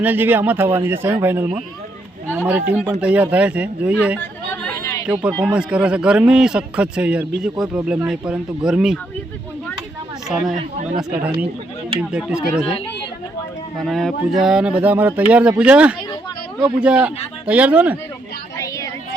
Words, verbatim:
final જેવી આમાં થવાની છે સેમીફાઇનલમાં અમારી ટીમ પણ તૈયાર થાય છે જોઈએ કેવું પરફોર્મન્સ કરે છે ગરમી સખત છે યાર બીજી કોઈ પ્રોબ્લેમ નહીં પરંતુ ગરમી સામે બનાસકાંઠાની ટીમ પ્રેક્ટિસ કરે છે અને પૂજા ને બધા અમારા તૈયાર છે પૂજા તો પૂજા તૈયાર છો ને